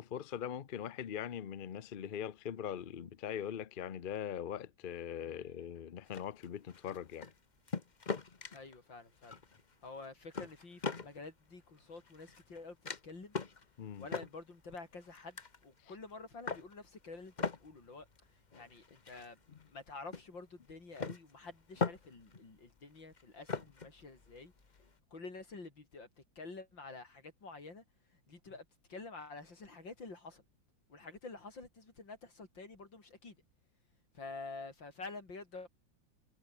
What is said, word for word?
فرصة ده ممكن واحد يعني من الناس اللي هي الخبرة بتاعي يقول لك يعني ده وقت آه، ان احنا نقعد في البيت نتفرج يعني. ايوه فعلا فعلا. هو الفكره ان في في المجالات دي كورسات وناس كتير قوي بتتكلم، مم. وانا برضو متابع كذا حد، وكل مره فعلا بيقولوا نفس الكلام اللي انت بتقوله، اللي هو يعني انت ما تعرفش برضو الدنيا قوي، ومحدش عارف ال ال الدنيا في الاسهم ماشيه ازاي. كل الناس اللي بتبقى بتتكلم على حاجات معينه دي بتبقى بتتكلم على اساس الحاجات اللي حصلت، والحاجات اللي حصلت تثبت انها تحصل تاني برضو مش اكيده. ف... ففعلا بجد